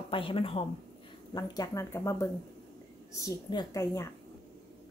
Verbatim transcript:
ไปให้มันหอมหลังจากนั้นก็มาเบิ่งฉีกเนื้อไก่หยาบ